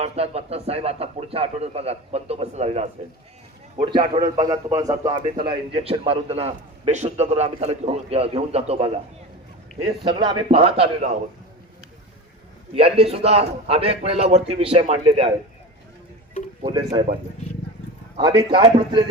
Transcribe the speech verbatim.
बघतात साहेब आता पुढच्या आठवड्यात बघा बंदोबस्त झालेला असेल. पुढच्या आठवड्यात बघा तुम्हाला सांगतो आम्ही त्याला इंजेक्शन मारून त्याला बेशुद्ध करून आम्ही त्याला घेऊन घेऊन जातो. बघा हे सगळं आम्ही पाहत आलेलो आहोत. यांनी सुद्धा अनेक वेळेला वरती विषय मांडलेले आहेत. बोलले साहेबांनी आम्ही काय प्रतिनिधी